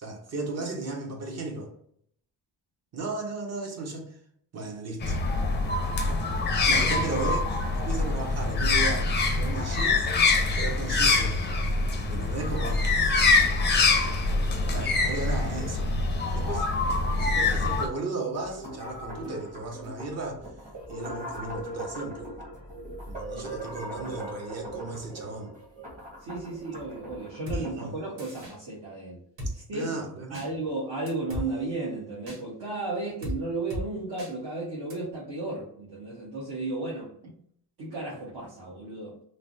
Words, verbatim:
Ta, fui a tu casa y tenía mi papel higiénico. No, no, no, es solución. Bueno, listo. Y la gente lo ve, empieza a trabajar, empieza a ver mis jeans, pero con jeans. Me lo dejo como... No digo nada de eso. Después, siempre, boludo, vas, charlas con tuta y te tomas una birra y es la misma tuta de siempre. Yo te estoy contando en realidad cómo es el chabón. Sí, sí, sí, obvio, obvio. Yo no, no conozco esa faceta de él. Sí, no, no. Algo, algo no anda bien, ¿entendés? Porque cada vez que no lo veo nunca, pero cada vez que lo veo está peor, ¿entendés? Entonces digo, bueno, ¿qué carajo pasa, boludo?